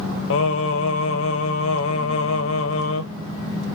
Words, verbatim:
(no speech)